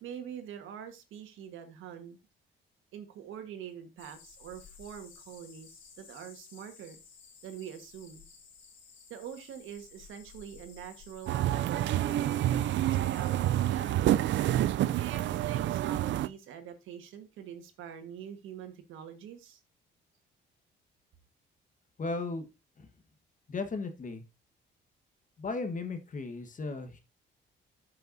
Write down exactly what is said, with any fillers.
Maybe there are species that hunt in coordinated packs or form colonies that are smarter than we assume. The ocean is essentially a natural laboratory to our imagination. Do you think some of these adaptations could inspire new human technologies? Well, definitely. Biomimicry is a